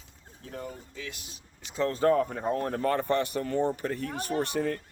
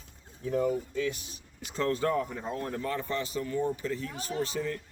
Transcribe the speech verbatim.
you know, it's it's closed off. And if I wanted to modify some more, put a heating source in it,